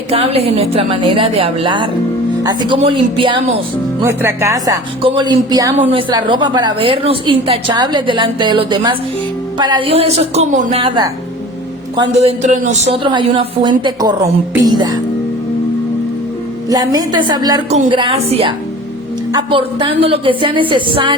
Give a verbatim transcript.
impecables en nuestra manera de hablar. Así como limpiamos nuestra casa, como limpiamos nuestra ropa para vernos intachables delante de los demás. Para Dios eso es como nada. Cuando dentro de nosotros hay una fuente corrompida. La meta es hablar con gracia, aportando lo que sea necesario.